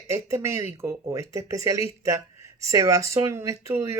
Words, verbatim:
Este médico o este especialista se basó en un estudio